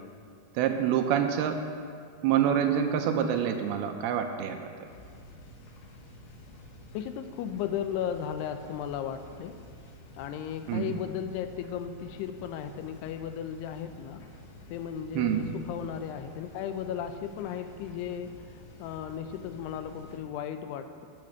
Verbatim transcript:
तर लोकांचं मनोरंजन कसं बदललंय तुम्हाला काय वाटतं याबद्दल? निश्चितच खूप बदल अ, झालाय असं मला वाटतंय आणि काही हं. बदल जे आहेत ते गमतीशीर पण आहेत आणि काही बदल जे आहेत ना, ते म्हणजे हं. सुखावणारे आहेत आणि काही बदल असे पण आहेत की जे अ, निश्चितच मनाला कुठेतरी वाईट वाटतं.